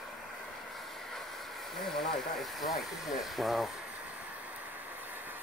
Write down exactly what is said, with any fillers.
Yeah, I know, that is great, isn't it? Wow.